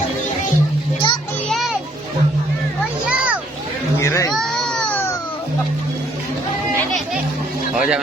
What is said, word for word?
Ngiring. Oh, jangan